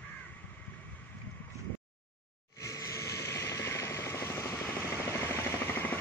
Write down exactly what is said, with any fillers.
(no speech)